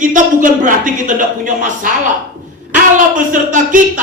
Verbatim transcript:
Kita bukan berarti kita tidak punya masalah. Allah beserta kita.